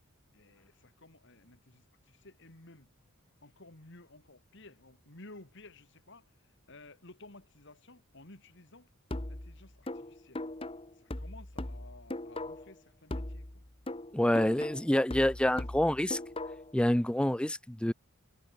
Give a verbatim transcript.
Et ça commence. L'intelligence artificielle et même encore mieux, encore pire, mieux ou pire, je sais pas, euh, l'automatisation en utilisant l'intelligence artificielle. Ça commence à, à bouffer certains métiers, quoi. Ouais, il y a, il y a- il y a un grand risque. Il y a un grand risque de